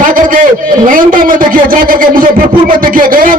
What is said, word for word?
जाकर के नालंदा में देखिए, जाकर के मुजफ्फरपुर में देखिए, गया